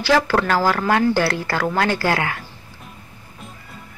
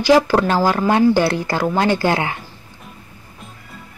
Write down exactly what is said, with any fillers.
Raja Purnawarman dari Tarumanegara.